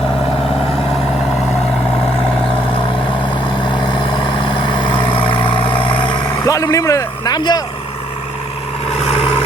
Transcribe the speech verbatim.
เลาะริมๆเลยน้ำเยอะ